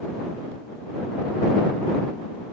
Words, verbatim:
(no speech)